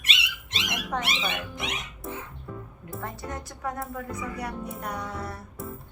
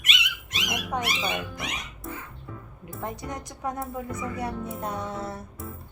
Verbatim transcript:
알파알파알파. 우리 빨치같이 판 한번 소개합니다.